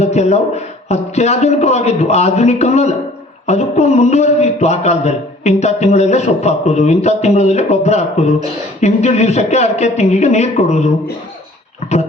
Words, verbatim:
ಎಲ್ಲವೂ ಅತ್ಯಾಧುನಿಕವಾಗಿದ್ದು ಆಧುನಿಕ ಅನ್ನೋಲ್ಲ, ಅದಕ್ಕೂ ಮುಂದುವರೆದಿತ್ತು ಆ ಕಾಲದಲ್ಲಿ. ಇಂಥ ತಿಂಗಳಲ್ಲೇ ಸೊಪ್ಪು ಹಾಕೋದು, ಇಂಥ ತಿಂಗಳಲ್ಲೇ ಗೊಬ್ಬರ ಹಾಕೋದು, ಇಂಥ ದಿವಸಕ್ಕೆ ಅಡಿಕೆ ತೆಂಗಿಗೆ ನೀರು ಕೊಡೋದು.